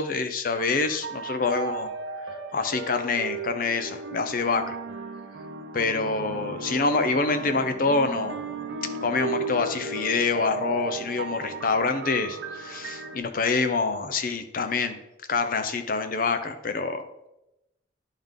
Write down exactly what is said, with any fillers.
esa vez nosotros comemos así carne, carne de esa, así de vaca. Pero si no, igualmente más que todo no comíamos más que todo así fideo, arroz, si no íbamos a restaurantes y nos pedíamos así también, carne así también de vaca, pero